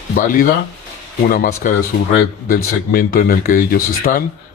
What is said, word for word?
válida, una máscara de su red del segmento en el que ellos están,